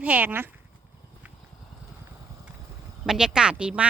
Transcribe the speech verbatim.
แพงนะบรรยากาศดีมาก